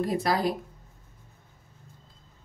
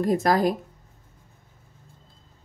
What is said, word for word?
घ्यायचा आहे।